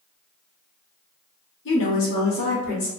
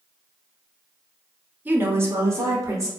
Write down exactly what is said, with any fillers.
You know as well as I, Prince,